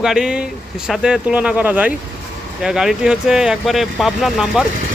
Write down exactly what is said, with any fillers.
গাড়ির সাথে তুলনা করা যায়। গাড়িটি হচ্ছে একবারে পাবনার নাম্বার।